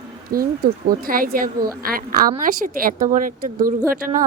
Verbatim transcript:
কিন্তু কোথায় যাব, আর আমার সাথে এত বড় একটা দুর্ঘটনা